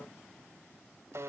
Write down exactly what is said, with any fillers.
(no speech)